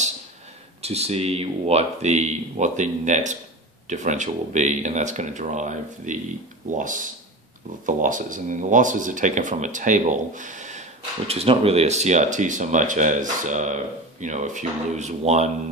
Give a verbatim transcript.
to see what the what the net differential will be, and that's going to drive the loss, the losses. And then the losses are taken from a table, which is not really a C R T so much as uh, you know, if you lose one